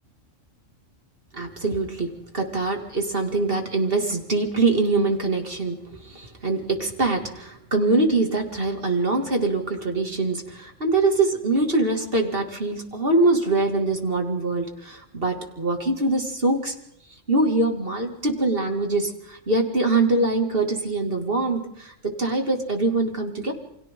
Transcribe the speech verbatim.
Absolutely. Qatar is something that invests deeply in human connection and expat communities that thrive alongside the local traditions. And there is this mutual respect that feels almost rare in this modern world. But walking through the souks, you hear multiple languages, yet the underlying courtesy and the warmth, the tie which everyone come together.